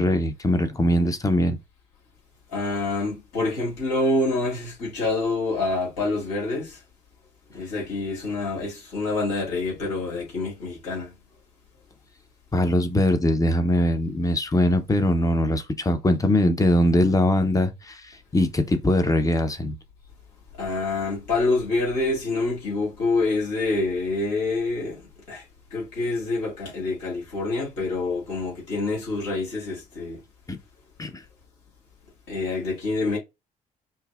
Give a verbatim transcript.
reggae que me recomiendes también. Um, por ejemplo, ¿no has escuchado a Palos Verdes? Es aquí, es una, es una banda de reggae, pero de aquí me- mexicana. Palos Verdes, déjame ver, me suena, pero no, no la he escuchado. Cuéntame de dónde es la banda y qué tipo de reggae hacen. Ah, Palos Verdes, si no me equivoco, es de... Creo que es de, Baca- de California, pero como que tiene sus raíces, este, eh, de aquí de México.